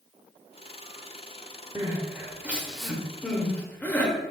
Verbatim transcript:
(no speech)